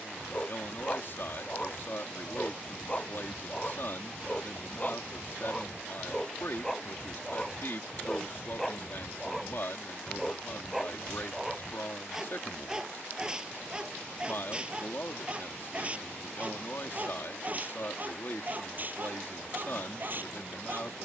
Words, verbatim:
Illinois side, they saw it released into the blaze of the sun near the mouth of Seven Mile Creek, which is foot-deep through sloping banks of mud and overhung by great sprawling sycamores. Miles below the Tennessee, on the Illinois side, they saw it released into the blazing sun within the mouth